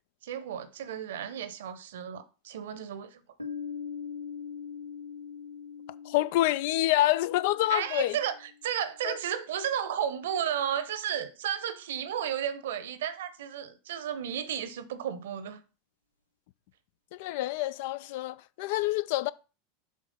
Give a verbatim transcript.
结果这个人也消失了，请问这是为什么？好诡异啊！怎么都这么诡异？哎，这个这个这个其实不是那种恐怖的哦，就是虽然说题目有点诡异，但是它其实就是谜底是不恐怖的。这个人也消失了，那他就是走到